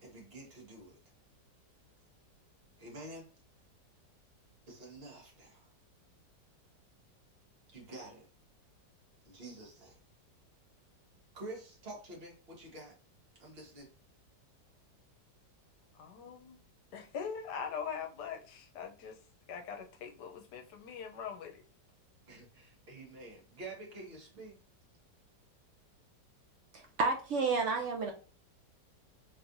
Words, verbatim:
and begin to do it. Amen? It's enough now. You got it. In Jesus' name. Chris, talk to me. What you got? I'm listening. Um, I don't have much. I just, I got to take what was meant for me and run with it. Amen. Gabby, can you speak? I can. I am in